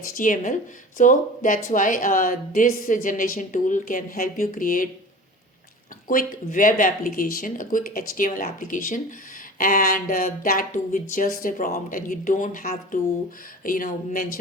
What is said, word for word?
H T M L. So that's why uh, this generation tool can help you create a quick web application, a quick H T M L application, and uh, that too with just a prompt, and you don't have to, you know, mention